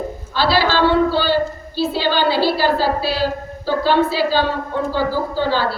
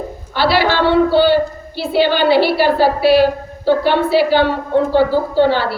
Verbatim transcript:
अगर हम उनको की सेवा नहीं कर सकते तो कम से कम उनको दुख तो ना